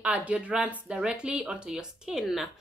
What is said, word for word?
uh, deodorants directly onto your skin.